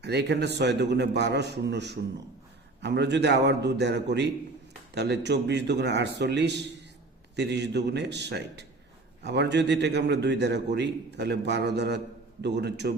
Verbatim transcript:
আর এখানে ছয় দুগুণে বারো, শূন্য শূন্য। আমরা যদি আবার দু দ্বারা করি তাহলে চব্বিশ দুগুণে আটচল্লিশ, তিরিশ দুগুণে ষাট। আবার যদি এটাকে আমরা দুই দ্বারা করি তাহলে বারো দ্বারা দুগুণে চব্বিশ,